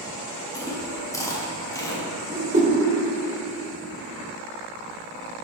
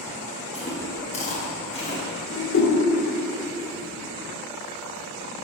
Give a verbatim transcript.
(no speech)